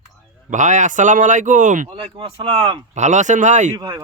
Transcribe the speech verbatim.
ভাই আসসালামু আলাইকুম। ওয়ালাইকুম আসসালাম। ভালো আছেন ভাই?